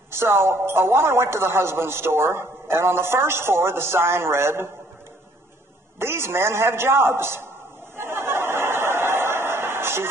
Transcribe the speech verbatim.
So a woman went to the husband's store, and on the first floor the sign read, "These men have jobs."